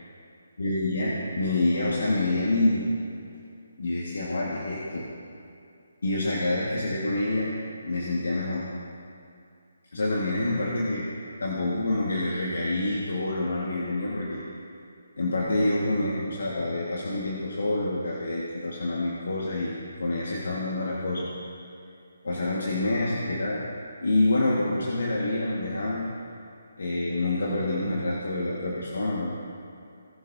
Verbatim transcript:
Me veía, me veía, o sea, me veía el niño y yo decía, guau, ¿qué es esto? Y, o sea, cada vez que salía con ella me sentía mejor. O sea, también es en parte que tampoco como que le recaí todo lo malo que yo tenía, porque en parte yo como, o sea, había pasado mi tiempo solo, que había intentado sanar mis cosas y con ella se estaban dando las cosas. Pasaron seis meses y tal. Y bueno, por cosas de la vida nos dejamos. Eh, nunca perdimos el rastro de la otra persona.